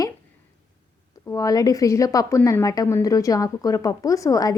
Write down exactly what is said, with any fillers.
Already ఫ్రిడ్జ్లో పప్పు ఉందన్నమాట, ముందు రోజు ఆకుకూర పప్పు. సో అది